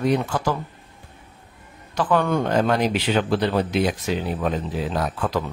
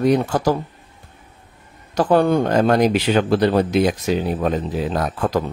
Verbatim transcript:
বিন খতম, তখন মানে বিশেষজ্ঞদের মধ্যে এক শ্রেণী বলেন যে না, খতম